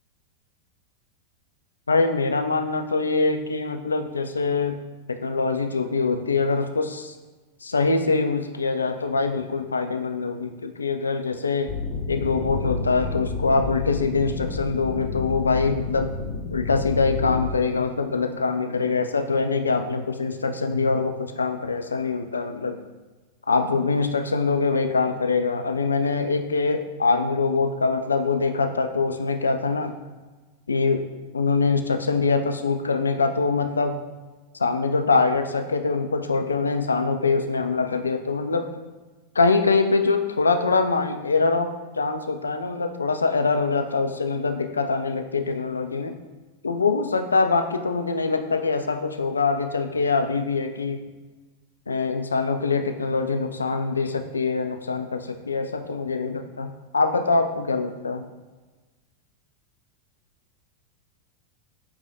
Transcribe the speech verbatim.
भाई मेरा मानना तो ये है कि मतलब जैसे टेक्नोलॉजी जो भी होती है, अगर उसको स- सही से यूज किया जाए तो भाई बिल्कुल फायदेमंद होगी। क्योंकि अगर जैसे एक रोबोट होता है तो उसको आप उल्टे सीधे इंस्ट्रक्शन दोगे तो वो भाई मतलब उल्टा सीधा ही काम करेगा, मतलब गलत काम ही करेगा। ऐसा तो है नहीं कि आपने कुछ इंस्ट्रक्शन दिया और वो कुछ काम करे, ऐसा नहीं होता। मतलब आप जो भी इंस्ट्रक्शन दोगे वही काम करेगा। अभी मैंने एक आर्मी रोबोट का मतलब वो देखा था, तो उसमें क्या था ना कि उन्होंने इंस्ट्रक्शन दिया था शूट करने का, तो वो मतलब सामने जो टारगेट्स रखे थे उनको छोड़ के उन्हें इंसानों पे ही उसने हमला कर दिया। तो मतलब कहीं कहीं पे जो थोड़ा थोड़ा एरर ऑफ चांस होता है ना, मतलब थोड़ा सा एरर हो जाता है, उससे मतलब दिक्कत आने लगती है टेक्नोलॉजी में। तो वो हो सकता है, बाकी तो मुझे नहीं लगता कि ऐसा कुछ होगा आगे चल के, या अभी भी है कि अ, इंसानों के लिए टेक्नोलॉजी नुकसान दे सकती है या नुकसान कर सकती है। ऐसा तो मुझे नहीं लगता। आप बताओ, आपको क्या लगता है?